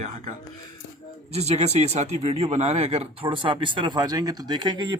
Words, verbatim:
यहाँ का जिस जगह से ये साथी वीडियो बना रहे हैं, अगर थोड़ा सा आप इस तरफ आ जाएंगे तो देखेंगे ये